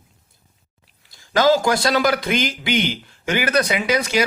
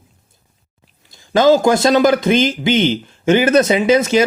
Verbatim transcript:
Now question number three B. Read the sentence carefully.